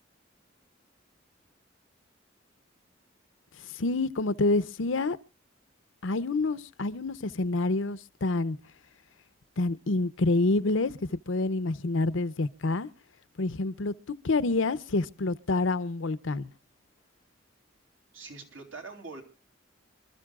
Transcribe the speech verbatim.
Sí, como te decía, hay unos, hay unos escenarios tan, tan increíbles que se pueden imaginar desde acá. Por ejemplo, ¿tú qué harías si explotara un volcán? Si explotara un volcán,